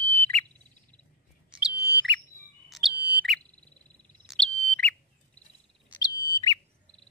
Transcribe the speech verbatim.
(no speech)